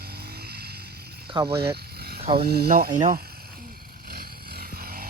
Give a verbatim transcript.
เขาบ่จะเขาน้อยเนาะ